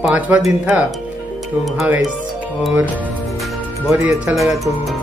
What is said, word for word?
पांचवा दिन था तो हाँ गाइस, और बहुत ही अच्छा लगा। तो